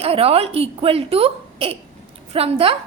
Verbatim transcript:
are all equal to A from the